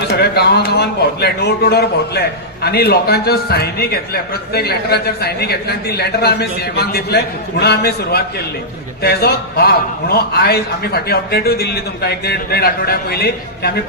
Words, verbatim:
सगळे गांवागांवान भोंवतले, door to door भोंवतले आनी लोकांच्यो सायनी घेतले, प्रत्येक लेटराचेर सायनी घेतले आनी ती लेटर आमी सीएमाक दितले म्हणून आमी सुरवात केल्ली. तेजोच भाग म्हणून आयज आमी फाटीं अपडेटूय दिल्ली तुमकां एक देड देड आठवड्या पयलीं की आमी